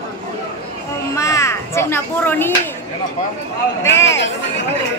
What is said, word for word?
अमा जोंना बर'नि बेस्ट